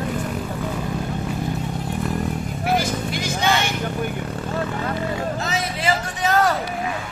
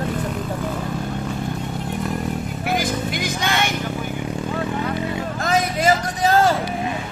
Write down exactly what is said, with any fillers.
Finish, finish line! Ay, Leo to Leo!